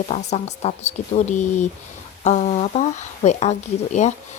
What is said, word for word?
pasang status gitu di uh, apa W A gitu ya.